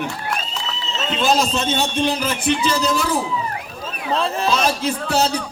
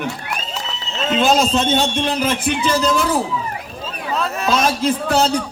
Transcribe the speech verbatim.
ఇవాళ సరిహద్దులను రక్షించేదెవరు? పాకిస్తాన్